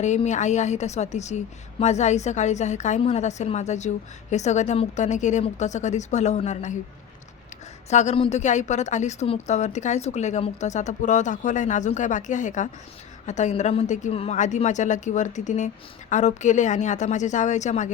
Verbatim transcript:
अरे मी आई आहे त्या स्वातीची, माझा आईचा काळीज आहे, काय म्हणत असेल माझा जीव, हे सगळं त्या मुक्ताने केले, मुक्ताचं कधीच भलं होणार नाही. सागर म्हणतो की आई परत आलीस तू मुक्तावरती, काय चुकले का मुक्ताचं, आता पुरावा दाखवला आहे ना, अजून काय बाकी आहे का. आता इंद्रा म्हणते की आधी माझ्या लकीवरती तिने आरोप केले आणि आता माझ्या जावयाच्या मागे